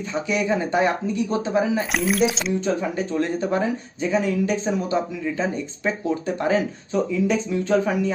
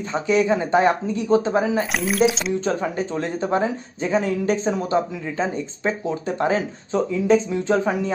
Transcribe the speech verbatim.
থাকে এখানে, তাই আপনি কি করতে পারেন না ইন্ডেক্স মিউচুয়াল ফান্ডে চলে যেতে পারেন, যেখানে ইন্ডেক্সের মতো আপনি রিটার্ন এক্সপেক্ট করতে পারেন। সো ইন্ডেক্স মিউচুয়াল ফান্ড নিয়ে